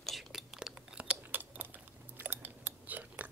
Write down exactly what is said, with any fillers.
chicken, chicken.